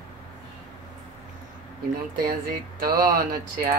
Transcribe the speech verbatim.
E não tem azeitona, Thiago.